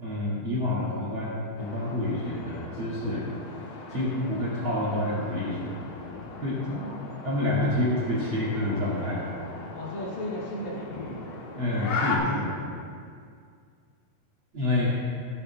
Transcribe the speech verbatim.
嗯，以往的宏观宏观物理学的知识几乎不会套用到热力学，所以他们两个几乎是个切割的状态。哦，所以是一个新的领域。嗯，是。因为